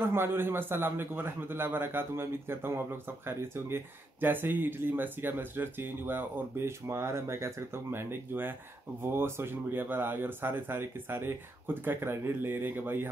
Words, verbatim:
अस्सलाम वालेकुम रहमतुल्लाहि व बरकातुहू। मैं उम्मीद करता हूँ आप लोग सब खैरियत से होंगे। जैसे ही इटली मेसी का एम्बेसडर चेंज हुआ और बेशुमार मैं कह सकता हूँ मैंडिक जो है वो सोशल मीडिया पर आ गए और सारे सारे के सारे खुद का क्रेडिट ले रहे हैं कि भाई